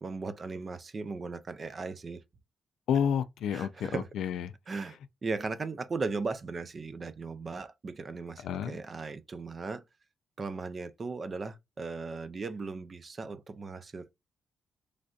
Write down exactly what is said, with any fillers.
Membuat animasi menggunakan AI sih. Oke oke oke. Iya, karena kan aku udah nyoba sebenarnya sih, udah nyoba bikin animasi Heeh. pakai AI. Cuma kelemahannya itu adalah, eee, dia belum bisa untuk menghasil